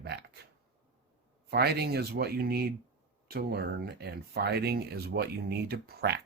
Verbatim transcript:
back. Fighting is what you need to learn, and fighting is what you need to practice.